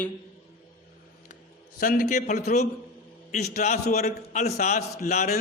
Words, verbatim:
संधि के फलस्वरूप स्ट्रासबर्ग, अल्सास, लॉरेंस